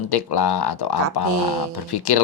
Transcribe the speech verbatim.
suntik lah atau apalah, berpikir